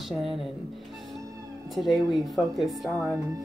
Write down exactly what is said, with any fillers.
and today we focused on